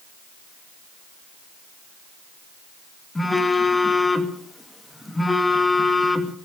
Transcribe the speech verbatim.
(no speech)